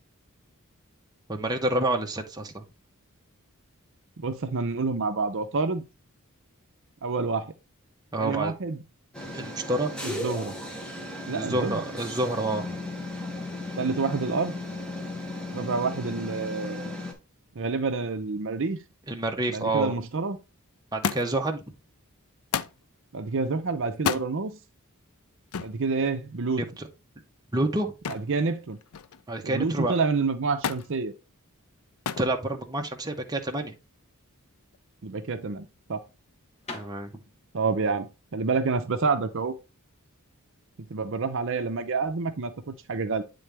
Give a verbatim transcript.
هو المريض الرابع ولا السادس اصلا؟ بص احنا هنقولهم مع بعض. عطارد أول واحد، اه تاني مع واحد المشتري. الزهرة، لا الزهرة. الزهرة، الزهرة اه. تالت واحد الأرض، رابع واحد ال- غالبا المريخ، المريخ بعد كده اه. المشتري، بعد كده زحل. بعد كده زحل، بعد كده أورانوس، بعد كده إيه بلوتو، نبتون. بلوتو. بعد كده نبتون. بعد كده بلوتو نبتون طلع بقى. من المجموعة الشمسية. طلع بره المجموعة الشمسية بقى كده تمانية. يبقى كده تمام صح. تمام. طب يا عم خلي بالك أنا بساعدك أهو، تبقى بالراحة عليا لما أجي أعزمك ما تاخدش حاجة غالية.